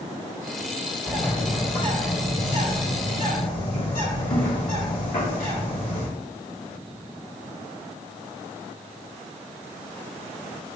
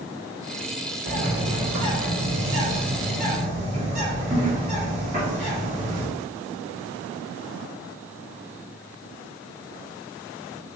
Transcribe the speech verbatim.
(no speech)